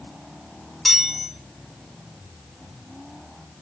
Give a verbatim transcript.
(no speech)